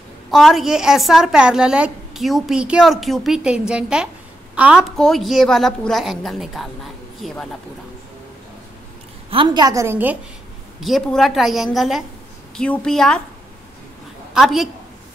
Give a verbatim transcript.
और ये S R parallel है क्यू पी के और क्यू पी टेंजेंट है। आपको ये वाला पूरा एंगल निकालना है, ये वाला पूरा। हम क्या करेंगे, ये पूरा ट्राइंगल है क्यू पी आर। अब ये